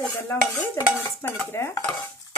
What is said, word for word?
இதெல்லாம் வந்து இதெல்லாம் மிக்ஸ் பண்ணிக்கிறேன்.